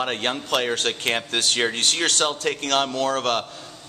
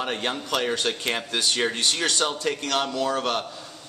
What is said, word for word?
A lot of young players at camp this year. Do you see yourself taking on more of a